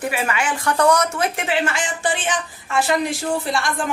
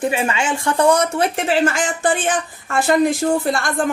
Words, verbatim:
تابعي معايا الخطوات واتبعي معايا الطريقه عشان نشوف العظمه